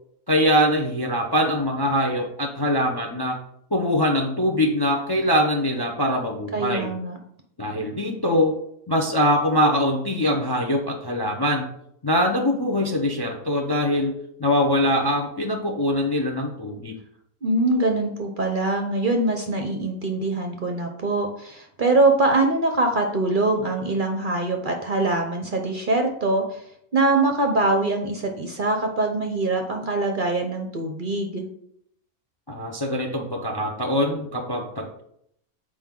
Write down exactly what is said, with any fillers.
Kaya nahihirapan ang mga hayop at halaman na kumuha ng tubig na kailangan nila para Kaya mabuhay. nga. Dahil dito, mas ah, kumakaunti ang hayop at halaman na nabubuhay sa disyerto dahil nawawala ang pinagkukunan nila ng tubig. Hmm, ganun po pala. Ngayon mas naiintindihan ko na po. Pero paano nakakatulong ang ilang hayop at halaman sa disyerto na makabawi ang isa't isa kapag mahirap ang kalagayan ng tubig? Ah, sa ganitong pagkakataon, kapag